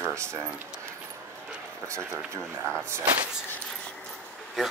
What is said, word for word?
Interesting. Looks like they're doing the outside.